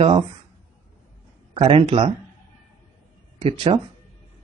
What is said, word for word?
of current law, Kirchhoff